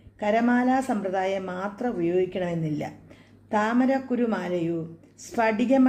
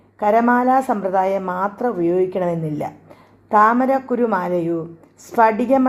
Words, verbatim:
കരമാലാ സമ്പ്രദായം മാത്രം ഉപയോഗിക്കണമെന്നില്ല. താമരക്കുരുമാലയോ സ്ഫടിക